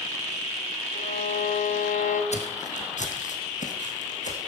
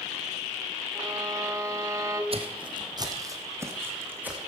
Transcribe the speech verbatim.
(no speech)